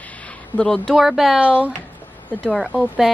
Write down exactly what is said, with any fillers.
Little doorbell, the door open.